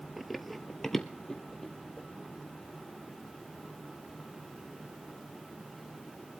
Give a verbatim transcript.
(no speech)